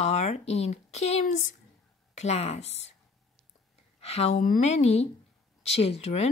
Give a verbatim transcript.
are in Kim's class? How many children